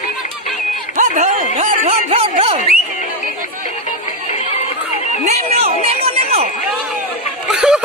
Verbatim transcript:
Nemo, Nemo, Nemo.